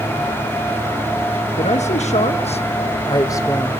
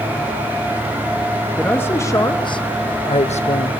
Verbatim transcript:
Did I say sharks? I explained.